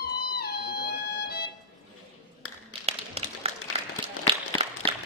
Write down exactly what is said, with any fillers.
(no speech)